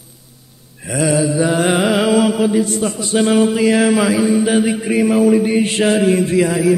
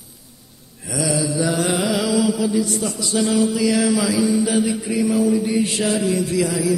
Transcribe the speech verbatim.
هذا وقد استحسن القيام عند ذكر مولد الشريف